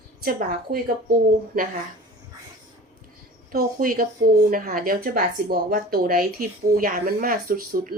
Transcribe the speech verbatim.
จะบ่าคุยกับปูนะคะโทรคุยกับปูนะคะเดี๋ยวจะบ่าสิบอกว่าตัวใดที่ปูยานมันมากสุดๆ